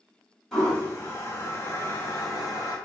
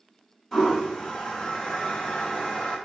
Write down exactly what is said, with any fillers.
(no speech)